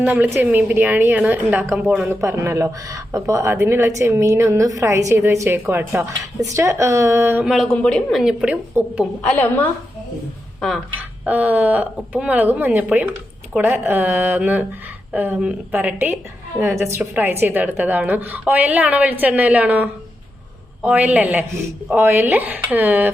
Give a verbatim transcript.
നമ്മൾ ചെമ്മീൻ ബിരിയാണിയാണ് ഉണ്ടാക്കാൻ പോകണമെന്ന് പറഞ്ഞല്ലോ. അപ്പോൾ അതിനുള്ള ചെമ്മീനൊന്ന് ഫ്രൈ ചെയ്ത് വെച്ചേക്കും കേട്ടോ. ജസ്റ്റ് മുളകും പൊടിയും മഞ്ഞൾപ്പൊടിയും ഉപ്പും അല്ല അമ്മ ആ ഉപ്പും മുളകും മഞ്ഞൾപ്പൊടിയും കൂടെ ഒന്ന് പരട്ടി ജസ്റ്റ് ഫ്രൈ ചെയ്തെടുത്തതാണ്. ഓയിലാണോ വെളിച്ചെണ്ണയിലാണോ? ഓയിലല്ലേ. ഓയില്